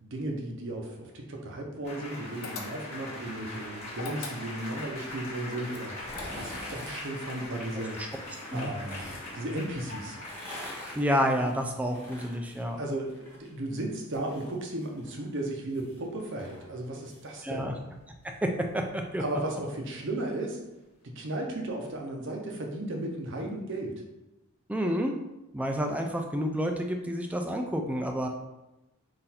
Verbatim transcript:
Dinge, die, die auf, auf TikTok gehypt worden sind, die werden dann auch noch irgendwelche Clones, die gegeneinander gespielt worden sind. Was ich ganz schön fand, war diese, äh, diese N P Cs. Ja, ja, das war auch gruselig, ja. Also du sitzt da und guckst jemandem zu, der sich wie eine Puppe verhält. Also was ist das denn? Ja. Aber was auch viel schlimmer ist, die Knalltüte auf der anderen Seite verdient damit ein Heidengeld. Mhm, weil es halt einfach genug Leute gibt, die sich das angucken, aber